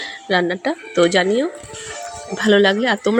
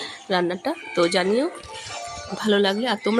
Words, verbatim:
রান্নাটা, তো জানিও ভালো লাগলে। আর তোমরা